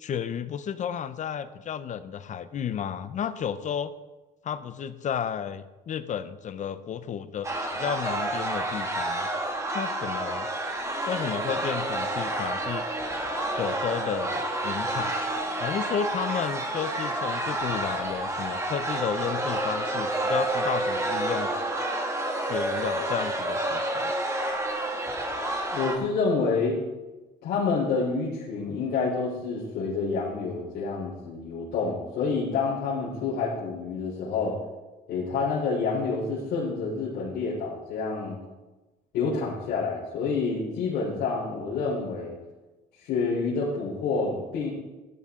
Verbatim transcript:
鳕鱼不是通常在比较冷的海域吗？那九州它不是在日本整个国土的比较南边的地方，那怎么为什么会变成是可能是九州的名产？还是说他们就是从自古以来有什么特制的腌制方式，比较知道怎么利用鳕鱼养这样子的食材？我是认为他们的鱼群应该都是随着洋流这样子游动，所以当他们出海捕鱼的时候，诶，它那个洋流是顺着日本列岛这样流淌下来，所以基本上我认为鳕鱼的捕获并